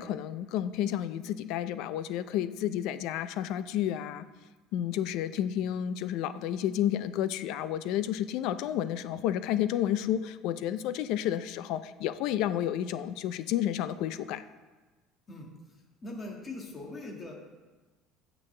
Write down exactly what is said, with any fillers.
可能更偏向于自己待着吧。我觉得可以自己在家刷刷剧啊，嗯，就是听听就是老的一些经典的歌曲啊。我觉得就是听到中文的时候，或者看一些中文书，我觉得做这些事的时候也会让我有一种就是精神上的归属感。嗯，那么这个所谓的